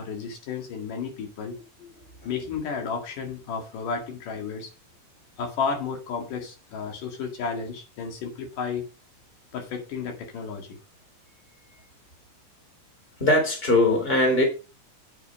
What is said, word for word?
resistance in many people, making the adoption of robotic drivers a far more complex uh, social challenge than simplify perfecting the technology. That's true, and